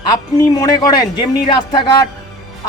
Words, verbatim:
আপনি মনে করেন যেমনি রাস্তাঘাট